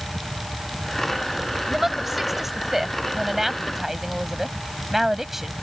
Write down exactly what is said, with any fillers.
In the month of Sixtus the Fifth, when anathematizing Elizabeth, malediction